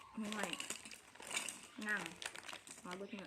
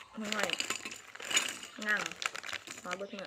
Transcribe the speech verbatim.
ไม่ไหวนั่งรอเบิกเนื้อ